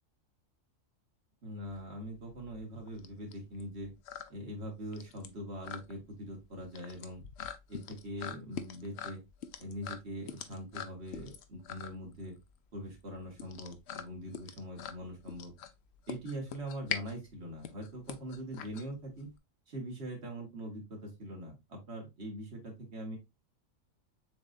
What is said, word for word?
না, আমি কখনো এভাবে ভেবে দেখিনি যে এ এভাবেও শব্দ বা আলোকে প্রতিরোধ করা যায় এবং এ থেকে উম বেঁচে এ নিজেকে শান্তভাবে ঘুমের মধ্যে প্রবেশ করানো সম্ভব এবং দীর্ঘ সময় ঘুমানো সম্ভব। এটি আসলে আমার জানাই ছিল না। হয়তো কখনো যদি জেনেও থাকি, সে বিষয়ে তেমন কোনো অভিজ্ঞতা ছিল না। আপনার এই বিষয়টা থেকে আমি